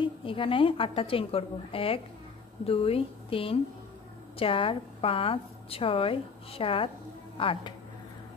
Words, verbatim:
এখানে আটটা চেইন করব। এক দুই তিন চার পাঁচ ছয় সাত আট।